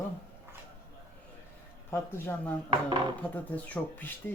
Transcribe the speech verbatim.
Patlıcanla e, patates çok pişti.